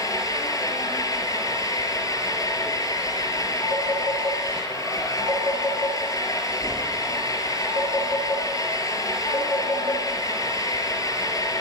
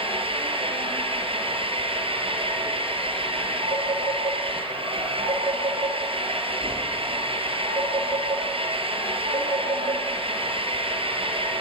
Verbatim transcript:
(no speech)